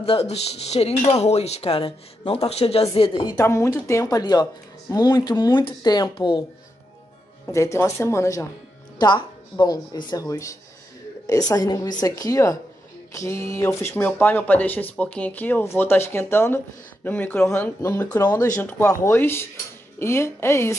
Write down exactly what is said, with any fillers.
Do, do cheirinho do arroz, cara. Não tá cheio de azedo. E tá muito tempo ali, ó. Muito, muito tempo. Daí tem uma semana já. Tá bom esse arroz. Essa linguiça aqui, ó, que eu fiz pro meu pai. Meu pai deixou esse pouquinho aqui. Eu vou estar esquentando no micro-ondas no micro-ondas junto com o arroz. E é isso.